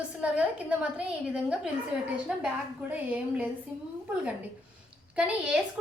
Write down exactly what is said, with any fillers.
చూస్తున్నారు కదా, కింద మాత్రం ఈ విధంగా ఫ్రిల్స్ పెట్టేసిన, బ్యాక్ కూడా ఏం లేదు, సింపుల్గా అండి. కానీ వేసుకు